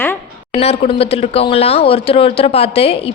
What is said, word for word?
மன்னர் குடும்பத்தில் இருக்கவங்களாம் ஒருத்தர் ஒருத்தரை பார்த்து